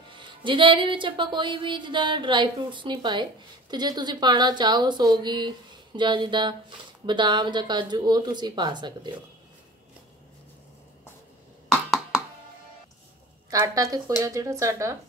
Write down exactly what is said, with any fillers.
ਜਿੱਦਾਂ ਇਹਦੇ ਵਿੱਚ ਆਪਾਂ ਕੋਈ ਵੀ ਜਿੱਦਾਂ ਡਰਾਈ ਫਰੂਟਸ ਨਹੀਂ ਪਾਏ, ਤੇ ਜੇ ਤੁਸੀਂ ਪਾਣਾ ਚਾਹੋ ਸੋਗੀ ਜਾਂ ਜਿੱਦਾਂ ਬਦਾਮ ਜਾਂ ਕਾਜੂ ਉਹ ਤੁਸੀਂ ਪਾ ਸਕਦੇ ਹੋ। ਆਟਾ ਤੇ ਖੋਇਆ ਜਿਹੜਾ ਸਾਡਾ